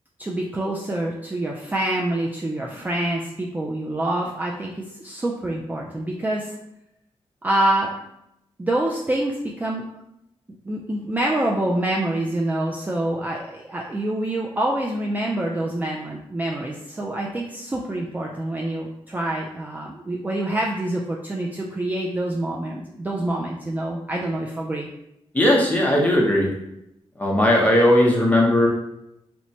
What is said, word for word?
to be closer to your family, to your friends, people you love. I think it's super important, because uh, those things become memorable memories, you know, so I, I you will always remember those mem memories. So I think it's super important when you try, uh, when you have this opportunity to create those moments, those moments, you know. I don't know if you agree. Yes, yeah, I do agree. Um, I, I always remember